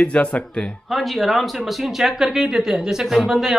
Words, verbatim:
जा सकते हैं। हाँ जी, आराम से मशीन चेक करके ही देते हैं। जैसे कई हाँ। बंदे